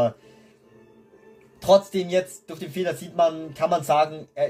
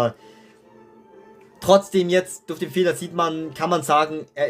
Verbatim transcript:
Trotzdem jetzt, durch den Fehler sieht man, kann man sagen, er